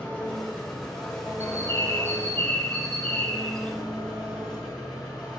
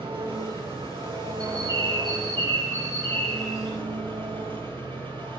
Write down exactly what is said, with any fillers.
(no speech)